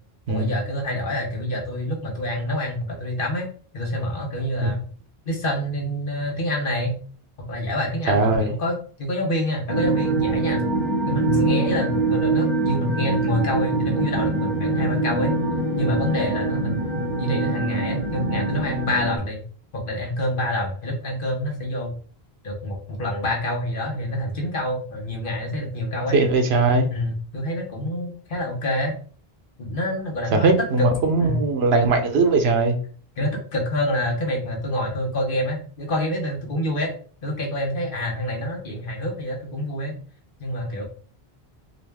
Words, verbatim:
Còn bây giờ cái tôi thay đổi là kiểu bây giờ tôi lúc mà tôi ăn nấu ăn hoặc là tôi đi tắm ấy thì tôi sẽ mở kiểu như là listen in uh, tiếng Anh này, hoặc là giải bài tiếng Trời Anh ơi. kiểu có kiểu có giáo viên nha, phải có giáo viên giải nha, thì mình sẽ nghe, là mình đừng nó như mình nghe được mười câu ấy, thì đừng có yêu đầu được mình khoảng hai ba câu ấy. Nhưng mà vấn đề là nó mình duy trì nó hàng ngày ấy, kiểu ngày tôi nấu ăn ba lần đi, hoặc là ăn cơm ba lần, thì lúc ăn cơm nó sẽ vô được một một lần ba câu gì đó thì nó thành chín câu, rồi nhiều ngày nó sẽ được nhiều câu ấy. Xịn vậy trời. Ừ, tôi thấy nó cũng khá là ok ấy. nó, nó gọi là Sở nó thích tích cực. mà cũng Ừ. lành mạnh dữ vậy trời. Cái nó tích cực hơn là cái việc mà tôi ngồi tôi coi game á, tôi coi game ấy tôi, tôi cũng vui ấy, tôi coi coi em thấy à thằng này nó nói chuyện hài hước gì đó tôi cũng vui ấy, nhưng mà kiểu